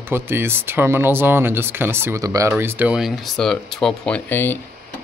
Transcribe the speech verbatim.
Put these terminals on and just kind of see what the battery's doing. So twelve point eight.